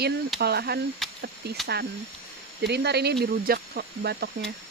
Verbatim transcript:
Olahan petisan. Jadi ntar ini dirujak kok batoknya.